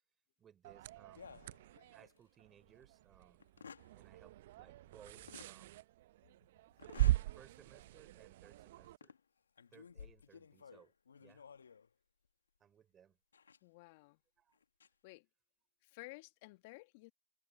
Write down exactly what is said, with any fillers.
with this um, high school teenagers, um, and I helped like both um, first semester and third semester, I'm third A and third B. So yeah, no audio. I'm with them. Wow. Wait, first and third? You